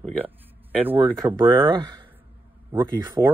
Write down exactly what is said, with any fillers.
We got Edward Cabrera, rookie four.